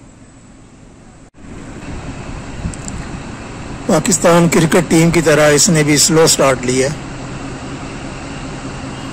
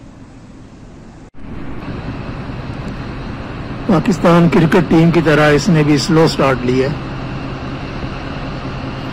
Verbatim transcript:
Pakistan cricket team की तरह इसने भी स्लो स्टार्ट लिया।